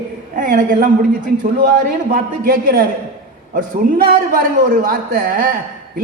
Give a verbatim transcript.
எனக்கு எல்லாம் முடிஞ்சிச்சுன்னு சொல்லுவாருன்னு பார்த்து கேட்குறாரு. அவர் சொன்னார் பாருங்க ஒரு வார்த்தை,